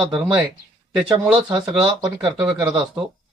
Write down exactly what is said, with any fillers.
धर्म आहे, त्याच्यामुळेच हा सगळा आपण कर्तव्य करत असतो.